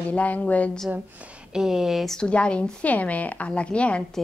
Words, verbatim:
di language e studiare insieme alla cliente